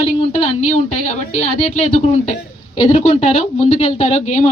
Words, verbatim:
ఉంటుంది, అన్నీ ఉంటాయి. కాబట్టి అది ఎట్లా ఎదుర్కొంటే ఎదుర్కొంటారో ముందుకెళ్తారో గేమ్